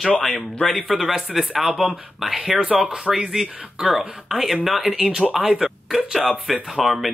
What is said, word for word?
I am ready for the rest of this album. My hair's all crazy. Girl, I am not an angel either. Good job, Fifth Harmony.